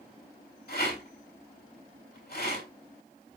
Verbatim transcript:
(no speech)